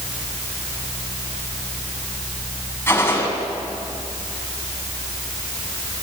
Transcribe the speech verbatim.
(no speech)